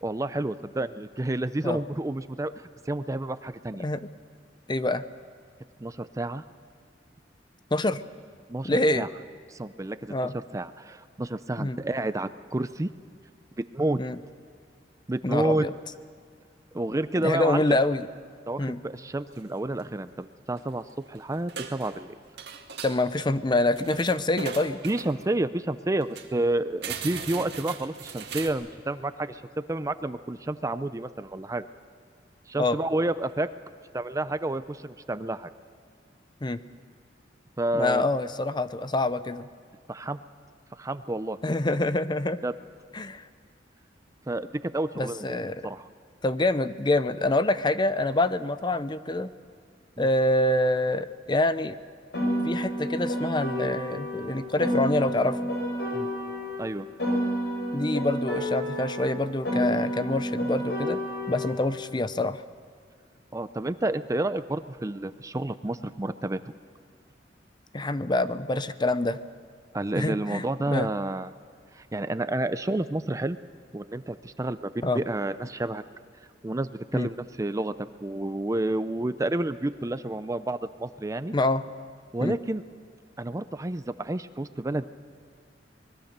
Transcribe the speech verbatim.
والله حلوة صدقني، هي لذيذة اه. وم- ومش متعبة، بس هي متعبة بقى في حاجة تانية. ايه بقى؟ كانت اتناشر ساعة. اتناشر؟ اتناشر ساعة، ليه؟ اقسم بالله كانت اه. اتناشر ساعة. اتناشر ساعة انت مم. قاعد على الكرسي بتموت، مم. نهار بتموت. ابيض. وغير كده دي بقى يا حاجه ممله معلم، قوي. انت واخد مم. بقى الشمس من اولها لاخرها، انت من الساعة سبعة الصبح لحد سبعة بالليل. طب ما فيش ما اكيد ما فيش شمسيه طيب. في شمسية في شمسية بس آه، في في وقت بقى خلاص الشمسية مش بتعمل معاك حاجة، الشمسية بتعمل معاك لما تكون الشمس عمودي مثلا ولا حاجة. الشمس بقى اه. وهي في قفاك مش هتعمل لها حاجة، وهي في وشك مش هتعمل لها حاجة. مم. ما ف اه الصراحه هتبقى صعبه كده. اتفحمت، اتفحمت والله بجد. فدي كانت أول شغلانة بس ليا آه، الصراحة. طب جامد جامد. انا اقول لك حاجه، انا بعد المطاعم دي وكده مم. آه يعني في حته كده اسمها ال- القريه الفرعونيه لو تعرفها. مم. أيوه. دي برضو اشتغلت فيها شويه برضو ك... كمرشد برضو كده، بس ما طولتش فيها الصراحه. اه طب انت انت ايه رأيك برضه في ال- في الشغل في مصر في مرتباته؟ يا عم بقى ما بلاش الكلام ده. ال- ال- الموضوع ده، ب- يعني انا انا الشغل في مصر حلو، وان انت بتشتغل ما بين اه. بيئه ناس شبهك، وناس بتتكلم مم. نفس لغتك و... و... وتقريبا البيوت كلها شبه بعض في مصر يعني. ما اه. مم. ولكن انا برضه عايز ابقى عايش في وسط بلد